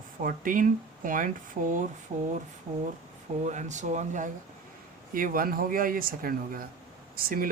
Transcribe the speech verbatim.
Fourteen point four four four four and so on जाएगा। ये one हो गया, ये सेकंड हो गया। सिमिलर